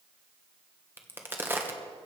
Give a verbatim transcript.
(no speech)